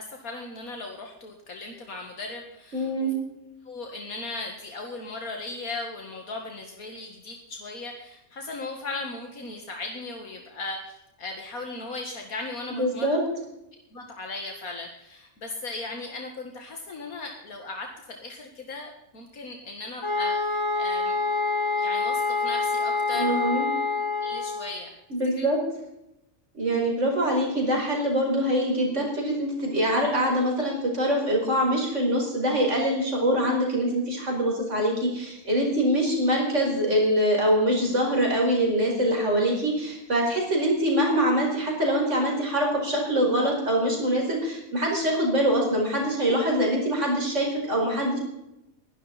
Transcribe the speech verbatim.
حاسة فعلًا إن أنا لو رُحت واتكلمت مع مدرب إمم. وفهمته إن أنا دي أول مرّة ليّا والموضوع بالنسبة لي جديد شوية، حاسة إن هو فعلًا ممكن يساعدني ويبقى آآ بيحاول إن هو يشجعني وأنا باتمرن بالضبط. بيضغط عليّا فعلًا. بس يعني أنا كنت حاسة إن أنا لو قعدت في الآخر كده ممكن إن أنا أبقى آمم يعني واثقة في نفسي أكتر اهم. كل شوية، تفتكري بالضبط. يعني برافو عليكِ، ده حل برضه هايل جدًا، فكرة إن أنتِ تبقي عار قاعدة مثلًا في طرف القاعة مش في النُص، ده هيقلل الشعور عندِك إن أنتِ ما فيش حد باصص عليكِ، إن أنتِ مش مركز ال أو مش ظاهرة أوي للناس اللي حواليكِ، فهتحسي إن أنتِ مهما عملتِ حتى لو أنتِ عملتِ حركة بشكل غلط أو مش مناسب، ما حدش هياخد باله أصلًا، ما حدش هيلاحظ لإن أنتِ ما حدش شايفِك أو ما حدش